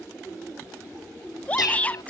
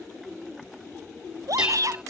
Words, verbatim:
(no speech)